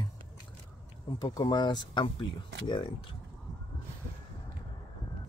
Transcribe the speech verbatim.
un poco más amplio de adentro.